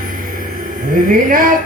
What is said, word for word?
विनाश